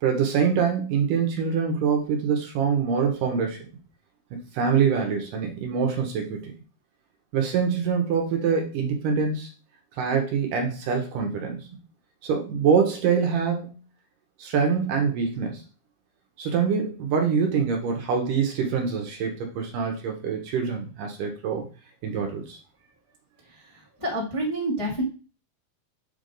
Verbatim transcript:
But at the same time, Indian children grow up with a strong moral foundation, like family values and emotional security. Western children grow up with a independence, clarity, and self-confidence. So both styles have strength and weakness. So tell me, what do you think about how these differences shape the personality of uh, children as they grow into adults? The upbringing definitely